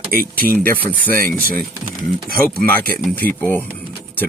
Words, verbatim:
eighteen different things. I hope I'm not getting people to